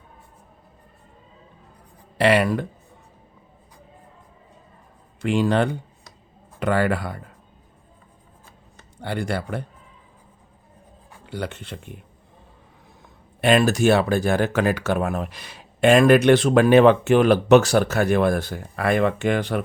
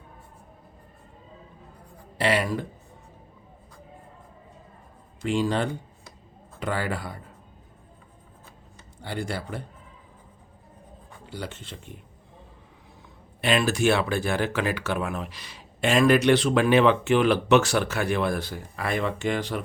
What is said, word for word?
and penal tried hard. આ રીતે આપણે લખી શકીએ. એન્ડથી આપણે જ્યારે કનેક્ટ કરવાના હોય. એન્ડ એટલે શું? બંને વાક્યો લગભગ સરખા જેવા જ હશે. આ એ વાક્ય સરખું